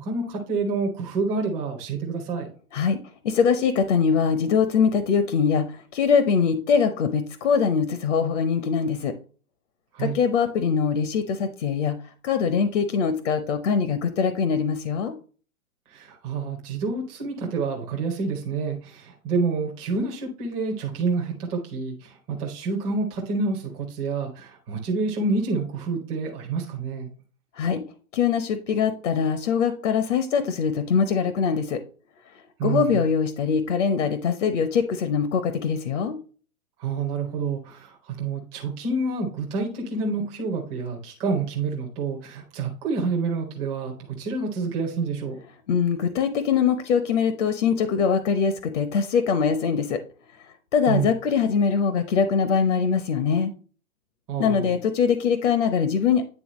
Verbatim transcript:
他の家庭の工夫があれば教えてください。はい。忙しい方には自動積み立て預金や給料日に一定額を別口座に移す方法が人気なんです。家はい。計簿アプリのレシート撮影やカード連携機能を使うと管理がぐっと楽になりますよ。ああ、自動積み立ては分かりやすいですね。でも、急な出費で貯金が減ったとき、また習慣を立て直すコツや、モチベーション維持の工夫ってありますかね？はい。急な出費があったら、少額から再スタートすると気持ちが楽なんです。うご褒美をん。用意したり、カレンダーで達成日をチェックするのも効果的ですよ。ああ、なるほど。あの、貯金は具体的な目標額や期間を決めるのと、ざっくり始めるのとでは、どちらが続けやすいんでしょうん、具体的な目標を決めると進捗がわかりやすくて達成感も安いんです。たう？うだ、ざっん。くり始める方が気楽な場合もありますよね。あなので、あ。途中で切り替えながら自分に